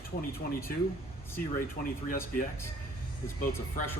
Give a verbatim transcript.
twenty twenty-two Sea Ray twenty-three S P X. This boat's a fresh